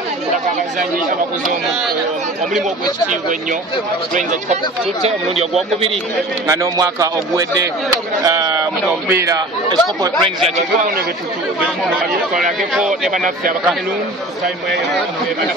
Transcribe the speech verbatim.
abazanyi abakoze omulimu ogw'ekitiibwa ennyo tuyinza ekikopo tutte omulundi ogwokubiri nga n'omwaka oguwedde omupiira ekikopo Brains yakitwalageko ne bannaffe abakameruni